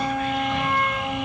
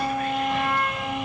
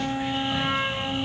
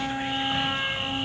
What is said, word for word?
(no speech)